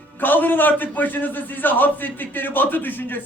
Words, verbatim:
Kaldırın artık başınızı sizi hapsettikleri Batı düşüncesi.